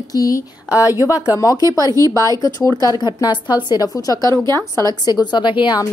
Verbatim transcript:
की युवक मौके पर ही बाइक छोड़कर घटनास्थल से रफूचक्कर हो गया। सड़क से गुजर रहे आम